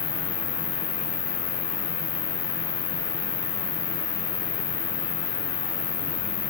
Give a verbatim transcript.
(no speech)